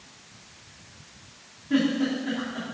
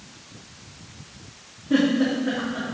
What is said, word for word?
(no speech)